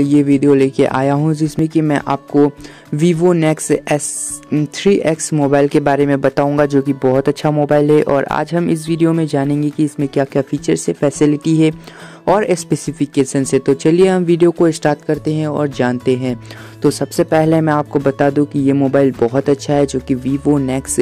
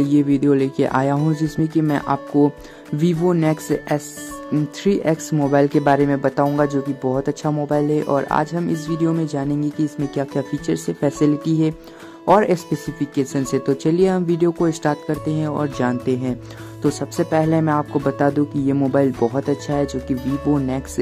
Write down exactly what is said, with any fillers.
ये वीडियो लेके आया हूँ जिसमें कि मैं आपको Vivo Nex S three x mobile के बारे में बताऊंगा, जो कि बहुत अच्छा मोबाइल है। और आज हम इस वीडियो में जानेंगे कि इसमें क्या क्या फीचर्स है, फैसिलिटी है और स्पेसिफिकेशन है। तो चलिए हम वीडियो को स्टार्ट करते हैं और जानते हैं। तो सबसे पहले मैं आपको बता दूं कि ये मोबाइल बहुत अच्छा है, जो कि Vivo Nex